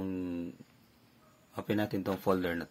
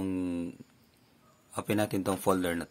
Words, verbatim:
open natin tong folder na